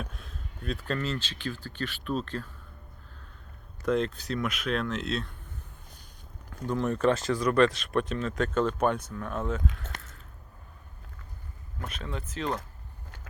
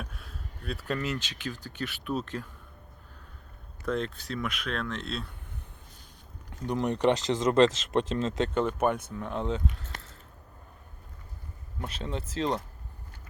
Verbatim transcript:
від камінчиків такі штуки, так як всі машини. І думаю, краще зробити, щоб потім не тикали пальцями, але машина ціла.